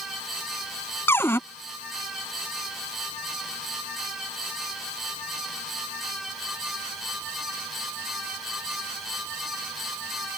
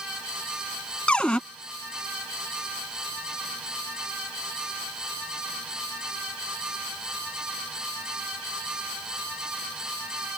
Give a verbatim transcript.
(no speech)